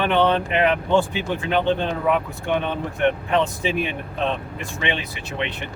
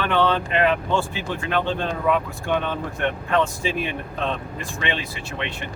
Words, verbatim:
on, uh, most people, if you're not living on Iraq, what's going on with the Palestinian um, Israeli situation.